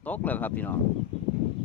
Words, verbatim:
ตกแล้วครับพี่น้อง